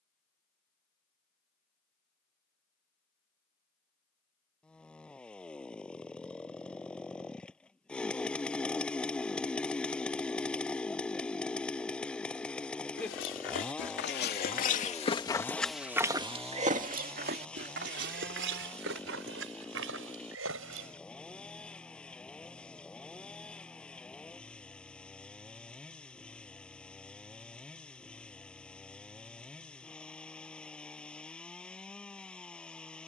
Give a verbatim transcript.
(no speech)